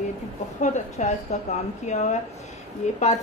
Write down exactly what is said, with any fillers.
ये बहुत अच्छा इसका काम किया हुआ है। ये